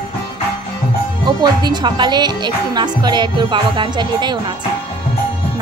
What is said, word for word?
ও প্রতিদিন সকালে একটু নাচ করে আর কি, ওর বাবা গান চালিয়ে দেয়, ও নাচে।